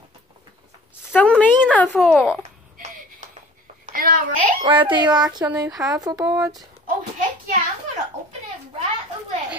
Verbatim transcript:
So mean of her! And alright? Well, do you like your new hoverboard? Oh, heck yeah, I'm gonna open it right away.